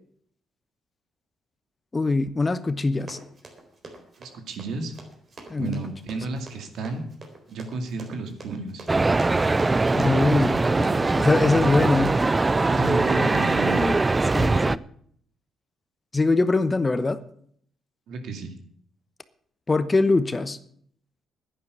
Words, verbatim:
Uy, unas cuchillas. Las cuchillas. Unas Bueno, viendo cuchillas. las que están, yo considero que los puños. Uy, esa, esa es buena. Sigo yo preguntando, ¿verdad? Creo que sí. ¿Por qué luchas?